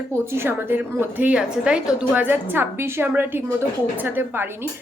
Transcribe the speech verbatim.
পঁচিশ আমাদের মধ্যেই আছে, তাই তো দু হাজার ছাব্বিশে আমরা ঠিকমতো পৌঁছাতে পারিনি।